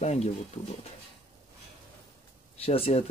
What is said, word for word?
Bence mutlu oldu. Şahsiyet